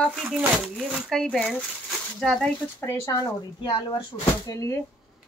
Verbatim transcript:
काफ़ी दिन हो गए, कई बहन ज़्यादा ही कुछ परेशान हो रही थी आलवर सूटों के लिए।